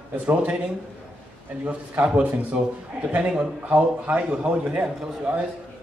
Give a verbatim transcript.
It's rotating, and you have this cardboard thing. So depending on how high you hold your hair and close your eyes,